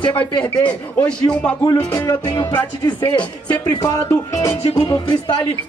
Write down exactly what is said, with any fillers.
cê vai perder. Hoje um bagulho que eu tenho pra te dizer: sempre fala do mendigo no freestyle,